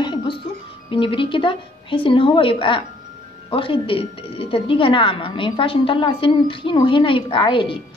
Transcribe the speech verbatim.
بصوا بنبريه كده بحيث ان هو يبقى واخد تدريجه ناعمه، ما ينفعش نطلع سن تخين وهنا يبقى عالي.